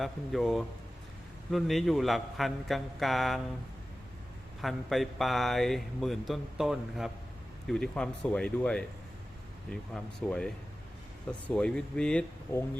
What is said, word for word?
คุณโยรุ่นนี้อยู่หลักพันกลางๆพันไปปลายหมื่นต้นๆครับอยู่ที่ความสวยด้วยอยู่ที่ความสวยจะสวยวิดวิดองค์